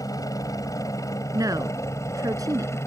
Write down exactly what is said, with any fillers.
No, Trocini.